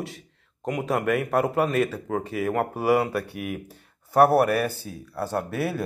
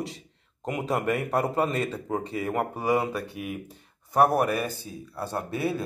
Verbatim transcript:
como também para o planeta, porque uma planta que favorece as abelhas